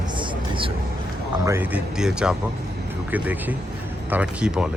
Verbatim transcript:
আমরা এই দিক দিয়ে যাবো, ঢুকে দেখি তারা কি বলে।